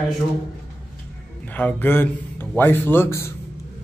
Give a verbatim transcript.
Casual. How good the wife looks.